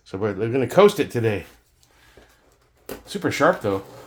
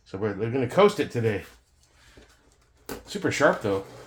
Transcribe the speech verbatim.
So we're, we're going to coast it today. Super sharp though.